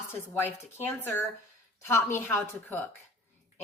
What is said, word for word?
his wife to cancer, taught me how to cook.